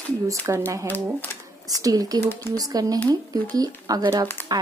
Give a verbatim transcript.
use करना है वो स्टील के हुक यूज करने हैं, क्योंकि अगर आप